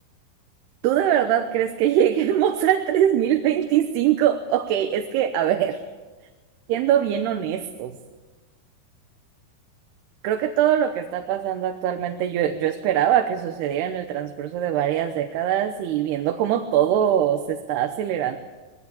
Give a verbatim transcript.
¿Tú de verdad crees que lleguemos al tres mil veinticinco? Ok, es que, a ver, siendo bien honestos, creo que todo lo que está pasando actualmente yo, yo esperaba que sucediera en el transcurso de varias décadas y viendo cómo todo se está acelerando.